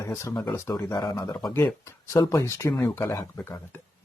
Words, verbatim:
ಹೆಸರನ್ನ ಗಳಿಸಿದವರು ಇದ್ದಾರಾ ಅನ್ನೋದರ ಬಗ್ಗೆ ಸ್ವಲ್ಪ ಹಿಸ್ಟ್ರಿನ ನೀವು ಕಲೆ ಹಾಕಬೇಕಾಗತ್ತೆ.